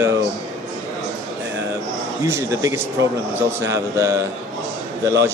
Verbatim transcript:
So uh, usually the biggest problems also have the the large